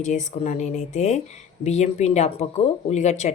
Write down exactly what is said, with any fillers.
చేసుకున్నాను నేనైతే బియ్యం పిండి అప్పకు ఉల్లిగడ్డ